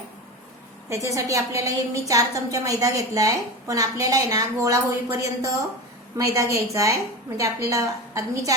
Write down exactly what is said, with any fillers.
त्याच्यासाठी आपल्याला हे मी चार चमचे मैदा घेतला आहे, पण आपल्याला आहे ना गोळा होईपर्यंत मैदा घ्यायचा आहे. म्हणजे आपल्याला मी चार